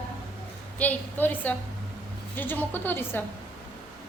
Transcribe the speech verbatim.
ಏಯ್ ತೋರಿಸ ಜುಜ್ಜು ಮುಕ್ಕು ತೋರಿಸ